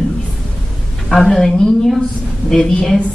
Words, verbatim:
Hablo de niños de diez